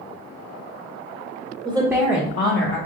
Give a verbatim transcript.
Will the Baron honor our